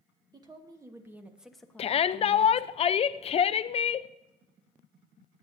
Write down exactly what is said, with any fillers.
He told me he would be in at six o'clock. Ten dollars? Are you kidding me?